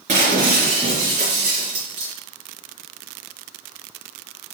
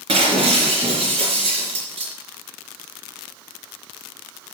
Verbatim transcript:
(no speech)